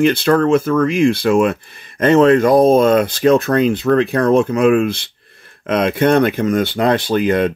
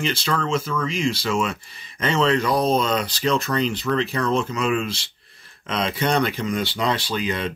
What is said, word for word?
get started with the review. So, uh, anyways, all uh, Scale Trains rivet counter locomotives uh, come. They come in this nicely uh,